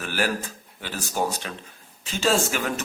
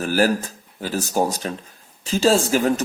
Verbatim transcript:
the length, it is constant. Theta is given to